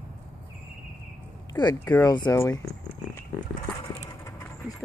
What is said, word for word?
Good girl, Zoe.